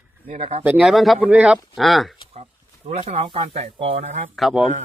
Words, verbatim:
นี่นะครับเป็นไงบ้างครับคุณวิครับอ่าครับดูลักษณะของการแตกกอนะครับครับผม